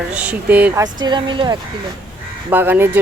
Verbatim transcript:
শীতের আস্টিরা মিলো এক কিলো বাগানের